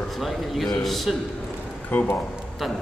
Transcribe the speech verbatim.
It's like you get some sin. Cobalt.